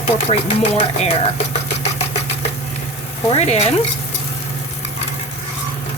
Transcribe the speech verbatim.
incorporate more air. Pour it in.